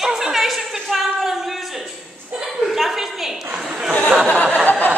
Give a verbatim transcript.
Information for town hall users. That is me.